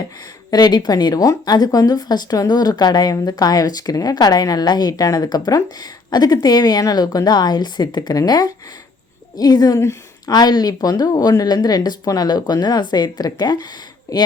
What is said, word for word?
Ready பண்ணிடுவோம். அதுக்கு வந்து ஃபஸ்ட்டு வந்து ஒரு கடாயை வந்து காய வச்சுக்கிறேங்க. கடாய் நல்லா ஹீட் ஆனதுக்கப்புறம் அதுக்கு தேவையான அளவுக்கு வந்து ஆயில் சேர்த்துக்கிறேங்க. இது ஆயில் இப்போ வந்து ஒன்றுலேருந்து ரெண்டு ஸ்பூன் அளவுக்கு வந்து நான் சேர்த்துருக்கேன்.